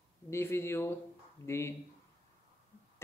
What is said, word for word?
di video di